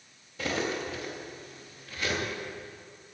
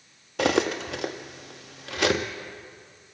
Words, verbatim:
(no speech)